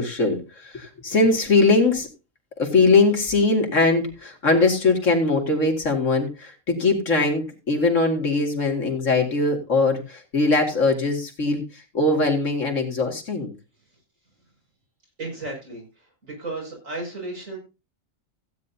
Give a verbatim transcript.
crucial. Since feelings feeling seen and understood can motivate someone to keep trying even on days when anxiety or relapse urges feel overwhelming and exhausting. Exactly, because isolation